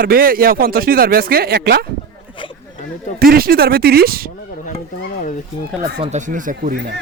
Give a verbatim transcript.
পারবে পঞ্চাশ নিতে পারবে আজকে একলা তিরিশ নিতে পারবে তিরিশ পঞ্চাশ নিচে করি না